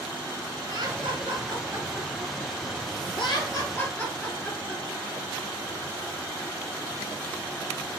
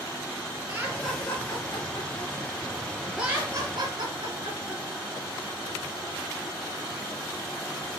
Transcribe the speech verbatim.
(no speech)